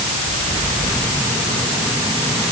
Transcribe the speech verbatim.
(no speech)